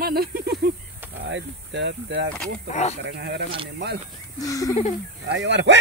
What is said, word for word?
Ano? Ay, te, te da gusto, karangan-karangan animal. Ayaw,